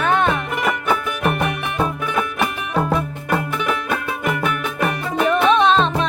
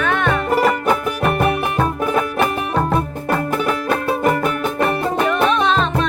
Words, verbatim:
(no speech)